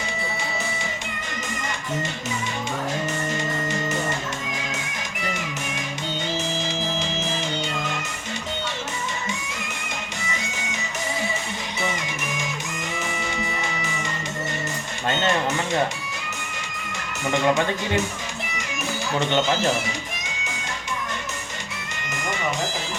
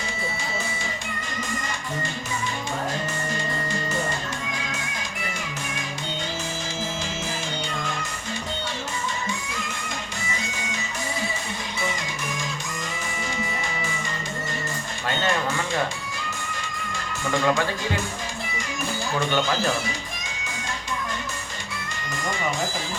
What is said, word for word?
Mainnya aman nggak? Mode gelap aja kirim. Mode gelap aja. Mode gelap nggak tadi.